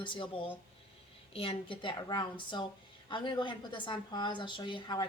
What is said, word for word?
the cereal bowl and get that around. So I'm going to go ahead and put this on pause. I'll show you how I